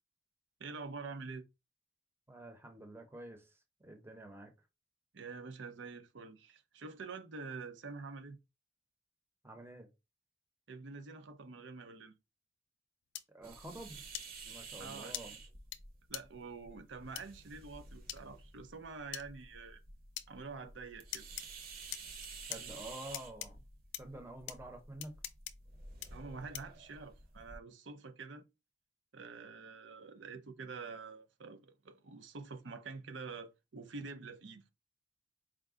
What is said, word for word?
ايه الاخبار؟ عامل ايه؟ أنا الحمد لله كويس. ايه الدنيا معاك؟ يا باشا زي الفل. شفت الواد سامح عمل ايه؟ عامل ايه؟ ابن الذين خطب من غير ما يقول لنا. آه، خطب. ما شاء اه. الله. لا و... و- طب ما قالش ليه الواطي وبتاع معرفش، بس هما يعني آه، عملوها على الضيق كده. تصدق اه تصدق انا اول مرة اعرف منك. هما ما حد- ما حدش يعرف، انا بالصدفه كده آه... لقيته كده ف... بالصدفه في مكان كده وفي دبله في ايده.